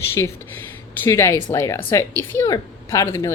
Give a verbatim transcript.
shift two days later. So if you're part of the military,